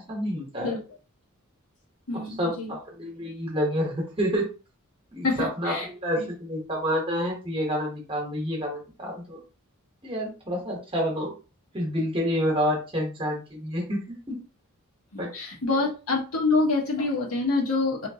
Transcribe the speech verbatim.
ऐसा नहीं होता है। अब सब अपने में ही लगे रहते हैं, अपना पैसे नहीं कमाना है तो ये गाना निकाल दो, ये गाना निकाल दो यार, थोड़ा सा अच्छा बनाओ, फिर दिल के लिए बनाओ, अच्छे इंसान के लिए। बट बहुत अब तो लोग ऐसे भी होते हैं ना जो